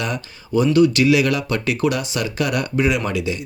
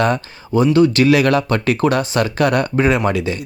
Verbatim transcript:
ಒಂದು ಜಿಲ್ಲೆಗಳ ಪಟ್ಟಿ ಕೂಡ ಸರ್ಕಾರ ಬಿಡುಗಡೆ ಮಾಡಿದೆ.